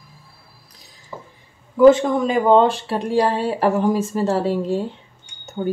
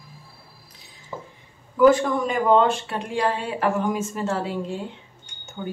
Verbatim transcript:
गोश्त को हमने वॉश कर लिया है। अब हम इसमें डालेंगे थोड़ी